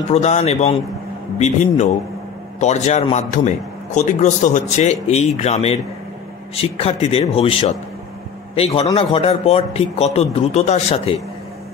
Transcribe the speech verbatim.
প্রদান এবং বিভিন্ন তরজার মাধ্যমে ক্ষতিগ্রস্ত হচ্ছে এই গ্রামের শিক্ষার্থীদের ভবিষ্যৎ। এই ঘটনা ঘটার পর ঠিক কত দ্রুততার সাথে